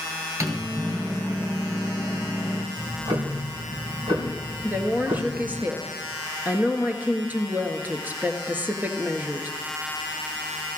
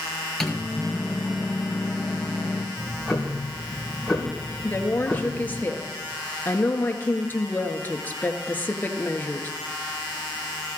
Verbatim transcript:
Then Warren shook his head. I know my king too well to expect pacific measures.